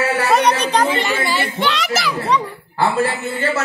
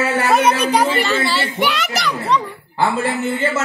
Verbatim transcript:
Ambulan news